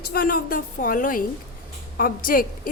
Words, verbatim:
Which one of the following object